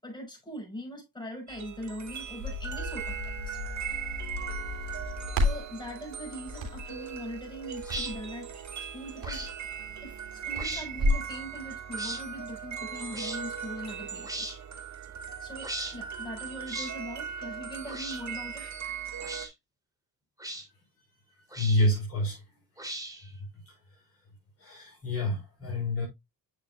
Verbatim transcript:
But at school, we must prioritize the learning over any sort of text. So that is the reason approving monitoring needs to be done at school, because if students are doing the same thing at school, what would be the difference between them and school and other places? So yeah, that is what it is about. Yeah, you can tell me more about it. Yes, of course. Yeah, and uh,